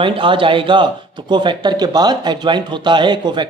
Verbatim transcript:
Adjoint आ जाएगा तो cofactor के बाद एडजॉइंट होता है। कोफैक्टर